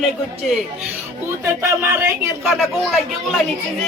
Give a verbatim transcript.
করছে ও তো মারে গিয়ে কথা কোলা গিয়ে বলা নিচ্ছে